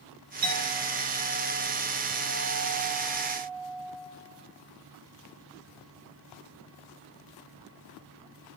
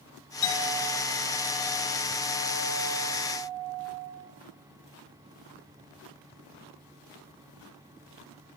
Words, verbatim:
(no speech)